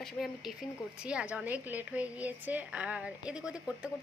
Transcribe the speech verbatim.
সময় আমি টিফিন করছি, আজ অনেক লেট হয়ে গিয়েছে আর এদিক ওদিক করতে করতে